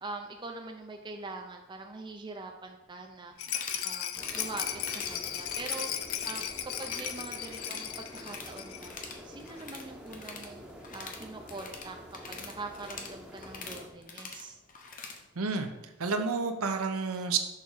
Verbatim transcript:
um, ikaw naman yung may kailangan, parang nahihirapan ka na, um, lumapit sa kanila. Pero, um, kapag may mga ganitong pagkakataon ba, sino naman yung una mong, ah, kino-contact kapag nakakaramdam ka ng loneliness? Hmm, alam mo parang